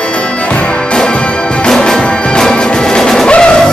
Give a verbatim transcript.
(no speech)